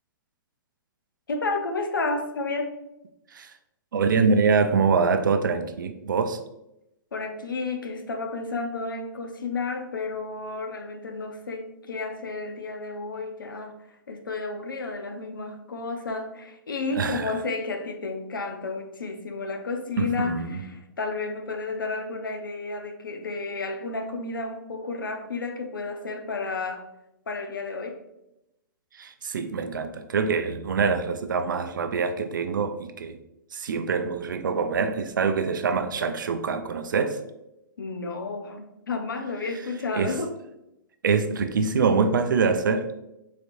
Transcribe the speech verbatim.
¿Qué tal? ¿Cómo estás, Javier? Hola Andrea, ¿cómo va? ¿Todo tranqui? ¿Vos? Por aquí que estaba pensando en cocinar, pero realmente no sé qué hacer el día de hoy. Ya estoy aburrida de las mismas cosas. Y como sé que a ti te encanta muchísimo la cocina, Ujú. tal vez me puedes dar alguna idea de que, de alguna comida un poco rápida que pueda hacer para, para el día de hoy. Sí, me encanta. Creo que una de las recetas más rápidas que tengo y que siempre es muy rico comer es algo que se llama shakshuka. ¿Conoces? No, jamás lo había Es, escuchado. es riquísimo, muy fácil de hacer.